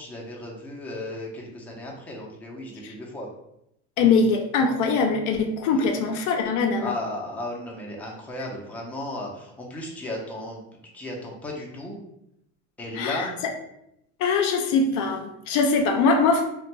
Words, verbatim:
Je l'avais revu, heu, quelques années après, donc je l'ai oui, je l'ai vu deux fois. Eh mais il est incroyable, elle est complètement folle, hein, la dame, hein. Ah ah non, mais elle est incroyable, vraiment, heu, en plus tu y attends tu t'y attends pas du tout et là Ça ah je sais pas, je sais pas. Moi moi